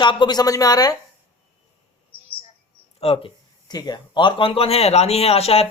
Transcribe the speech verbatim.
आपको भी समझ में आ रहा है? जी सर। ओके ठीक है। और कौन कौन है? रानी है, आशा है,